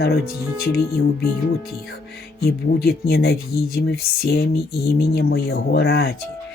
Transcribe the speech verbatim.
родители и убьют их, и будет ненавидим всеми именем моего ради.